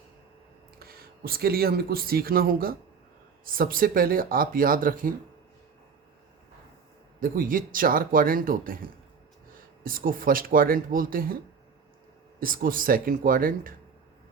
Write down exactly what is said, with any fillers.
उसके लिए हमें कुछ सीखना होगा। सबसे पहले आप याद रखें, देखो ये चार क्वाड्रेंट होते हैं, इसको फर्स्ट क्वाड्रेंट बोलते हैं, इसको सेकंड क्वाड्रेंट,